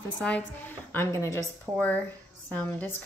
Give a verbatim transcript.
the sides. I'm gonna just pour some disc